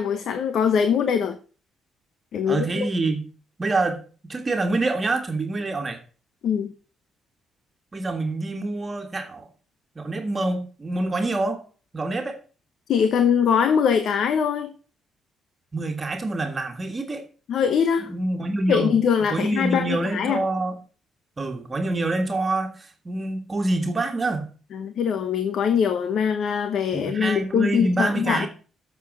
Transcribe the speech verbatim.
ngồi sẵn có giấy bút đây rồi. Để mình Ờ thế viết. thì bây giờ trước tiên là nguyên liệu nhá, chuẩn bị nguyên liệu này. Ừ. Bây giờ mình đi mua gạo, gạo nếp mông, muốn gói nhiều không? Gạo nếp ấy, Chỉ cần gói mười cái thôi. mười cái cho một lần làm hơi ít ấy. Hơi ít á. Ừ, Gói nhiều Vậy bình nhiều, thường là gói phải nhiều hai nhiều ba nhiều lên cái à? cho ừ, gói nhiều nhiều lên cho ừ, cô dì chú bác nữa. À, thế rồi mình gói nhiều mang à, về mang đến công ty hai mươi cho ba mươi ăn cái. chạy.